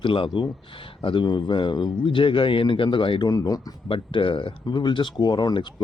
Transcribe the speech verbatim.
ಗೊತ್ತಿಲ್ಲ ಅದು ಅದು ವಿಜಯಗ ಏನಕ್ಕೆ ಅಂತ I don't know, but we will just go around explore.